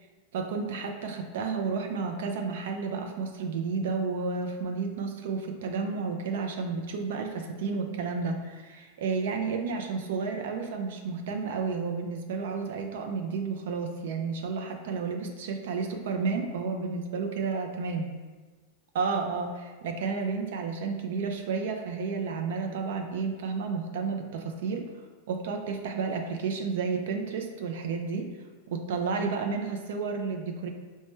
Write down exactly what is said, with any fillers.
فكنت حتى خدتها ورُحنا كذا محل بقى في مصر الجديدة وفي مدينة نصر وفي التجمُّع وكده عشان بتشوف بقى الفساتين والكلام ده. آآ يعني ابني عشان صغير أوي فمش مهتم أوي، هو بالنسبة له عاوز أي طقم جديد وخلاص، يعني إن شاء الله حتى لو لبس تيشيرت عليه سوبرمان فهو بالنسبة له كده تمام. آه، آه، لكن أنا بنتي علشان كبيرة شوية فهي اللي عمّالة طبعًا إيه فاهمة، مهتمة بالتفاصيل، وبتقعد تفتح بقى الapplication زي Pinterest والحاجات دي، وتطلّع لي بقى منها صور للديكورا